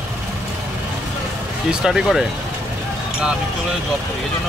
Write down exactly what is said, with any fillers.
কি স্টাডি করে? না, আমি তো জব করি, এই জন্য